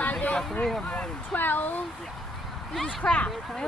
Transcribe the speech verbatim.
twelve. This is crap.